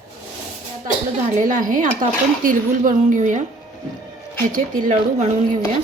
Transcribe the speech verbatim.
आता आपलं झालेलं आहे. आता आपण तिळगुळ बनवून घेऊया. ह्याचे तिळ लाडू बनवून घेऊया.